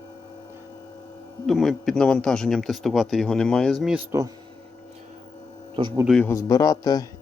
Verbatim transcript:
Думаю, під навантаженням тестувати його немає змісту. Тож буду його збирати